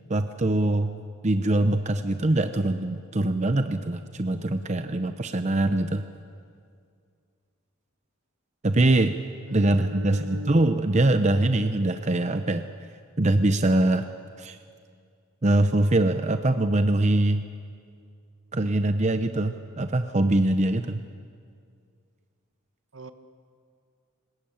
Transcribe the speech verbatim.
waktu dijual bekas gitu nggak turun turun banget gitu lah, cuma turun kayak lima persenan gitu. Tapi dengan harga segitu dia udah ini udah kayak apa ya? Udah bisa nge-fulfill apa memenuhi keinginan dia gitu, apa hobinya dia gitu. Oh,